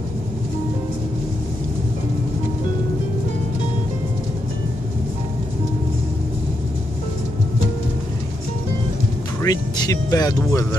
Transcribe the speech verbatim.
Pretty bad weather.